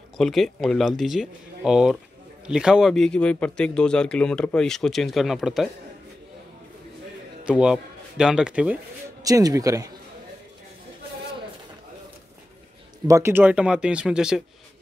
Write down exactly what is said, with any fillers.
खोल के ऑयल डाल दीजिए। और लिखा हुआ भी है कि भाई प्रत्येक दो हज़ार किलोमीटर पर इसको चेंज करना पड़ता है, तो वो आप ध्यान रखते हुए चेंज भी करें। बाकी जो आइटम आते हैं इसमें जैसे